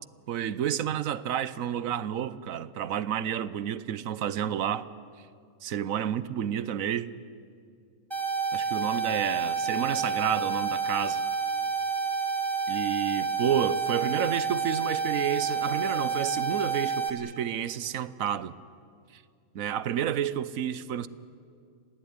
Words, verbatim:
Foi duas semanas atrás, foi num lugar novo, cara. Trabalho maneiro, bonito que eles estão fazendo lá. Cerimônia muito bonita mesmo. Acho que o nome da é Cerimônia Sagrada, é o nome da casa. E, pô, foi a primeira vez que eu fiz uma experiência. A primeira não, foi a segunda vez que eu fiz a experiência sentado, né? A primeira vez que eu fiz foi no